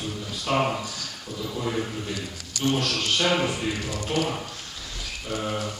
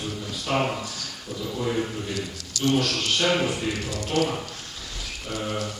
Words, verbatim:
абсолютним станом такої людини. Думаю, що з сервісу і Платона